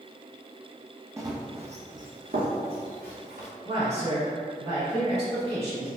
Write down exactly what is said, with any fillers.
Why, sir, by clear expropriation,